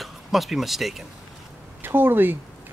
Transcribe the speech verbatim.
Must be mistaken. Totally